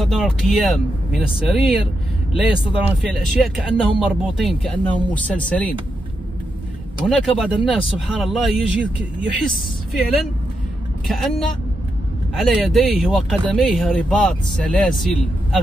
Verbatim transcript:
يستطيعون القيام من السرير، لا يستطيعون فعل أشياء، كأنهم مربوطين، كأنهم مسلسلين. هناك بعض الناس سبحان الله يجي يحس فعلا كأن على يديه وقدميه رباط سلاسل.